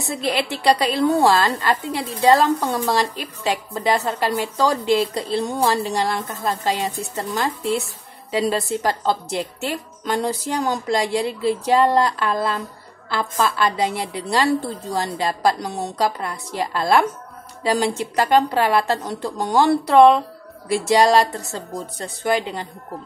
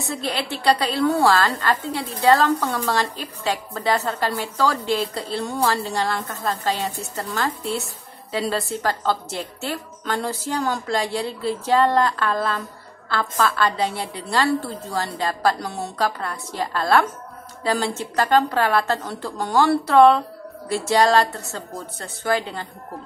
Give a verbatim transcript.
Segi etika keilmuan, artinya di dalam pengembangan iptek berdasarkan metode keilmuan dengan langkah-langkah yang sistematis dan bersifat objektif, manusia mempelajari gejala alam apa adanya dengan tujuan dapat mengungkap rahasia alam dan menciptakan peralatan untuk mengontrol gejala tersebut sesuai dengan hukum